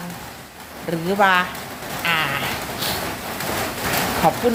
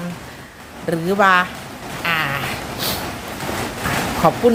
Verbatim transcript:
หรือว่าอ่าขอบคุณ